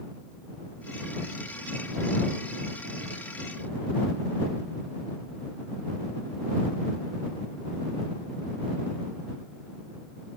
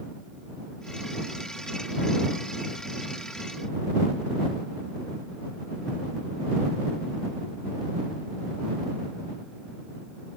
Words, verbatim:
(no speech)